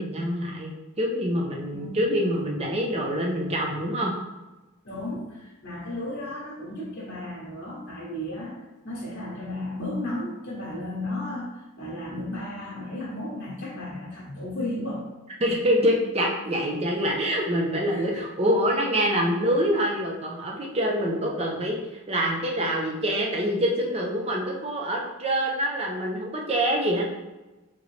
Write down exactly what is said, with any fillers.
Ngăn lại trước khi mà mình trước khi mà mình để đồ lên mình trồng, đúng hông? Đúng, mà cái lưới đó nó cũng giúp cho bà nữa, tại vì á nó sẽ làm cho bà bớt nóng, chứ bà lên đó á, bà làm được ba hai bảy hai mốt ngày chắc bà thành tổ viên quá. Chắc chắc vậy, chắc là mình phải làm lưới. Ủa, ủa nó nghe làm lưới thôi, rồi còn ở phía trên mình có cần phải làm cái rào gì che, tại vì trên sân thượng của mình cái có ở trên đó là mình hông có che gì hết.